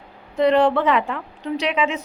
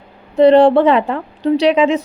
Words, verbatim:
तर बघा आता तुमच्या एखादे